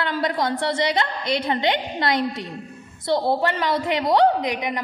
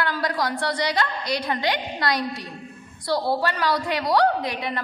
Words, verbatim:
Number कौन सा हो जाएगा, eight hundred nineteen. So open mouth है वो ग्रेटर नंबर